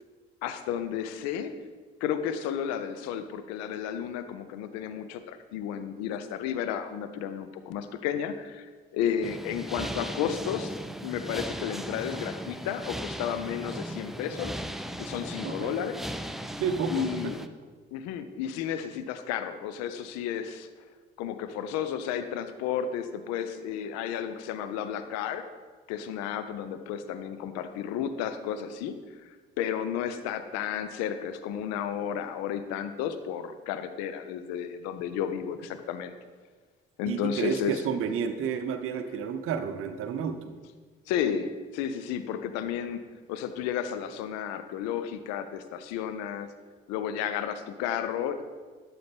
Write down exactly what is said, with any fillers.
hasta donde sé, creo que es solo la del Sol, porque la de la Luna como que no tenía mucho atractivo en ir hasta arriba, era una pirámide un poco más pequeña. Eh, en cuanto a costos, me parece que la entrada es gratuita o costaba menos de cien pesos, que son cinco dólares. Uh-huh. Y sí necesitas carro, o sea, eso sí es como que forzoso, o sea, hay transportes, te puedes, eh, hay algo que se llama BlaBlaCar, que es una app donde puedes también compartir rutas, cosas así, pero no está tan cerca, es como una hora, hora y tantos por carretera, desde donde yo vivo exactamente. Entonces, ¿y crees que es conveniente más bien alquilar un carro, rentar un auto? Sí, sí, sí, sí, porque también, o sea, tú llegas a la zona arqueológica, te estacionas, luego ya agarras tu carro